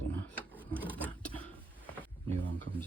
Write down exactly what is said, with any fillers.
Liwan comes